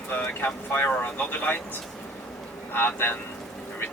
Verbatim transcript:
the campfire or another light, and then